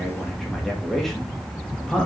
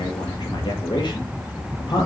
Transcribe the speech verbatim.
I want to enter my declaration.